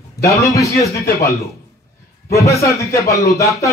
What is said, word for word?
WBCS দিতে পারলো, professor দিতে পারলো, ডাক্তার